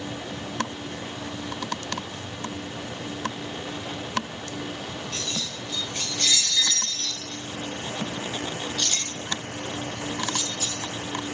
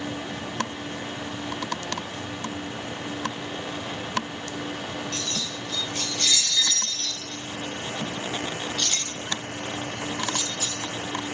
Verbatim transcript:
(no speech)